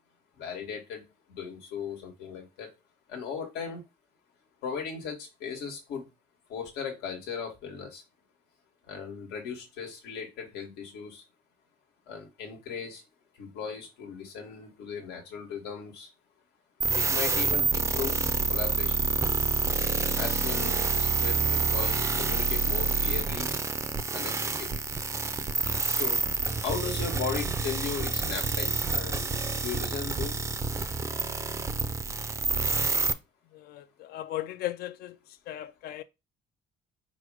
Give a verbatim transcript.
validated doing so, something like that. And over time, providing such spaces could foster a culture of wellness and reduce stress related health issues and encourage employees to listen to their natural rhythms. It might even improve collaboration as when stressed employees communicate more clearly and effectively. So, how does your body tell you it's nap time? Do you listen to? Uh, the- our body tells us to stop time